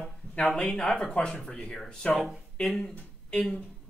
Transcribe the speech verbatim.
Now, Lane, I have a question for you here. So, yeah. in in